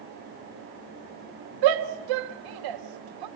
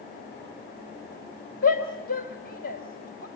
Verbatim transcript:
Mister Penis!